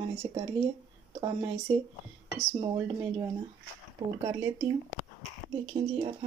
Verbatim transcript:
मैंने इसे कर लिया। तो अब मैं इसे इस मोल्ड में जो है ना पूर कर लेती हूँ। देखें जी, अब